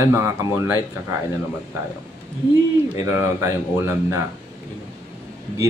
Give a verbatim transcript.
Mga Kamonlight, kakain na naman tayo. Mayroon naman tayong ulam na